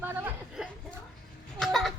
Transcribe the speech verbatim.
Para ba?